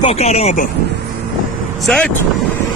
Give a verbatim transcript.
pra caramba, certo?